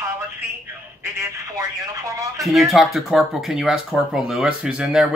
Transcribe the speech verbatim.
policy. It is for uniform officers. Can you talk to Corporal, can you ask Corporal Lewis, who's in there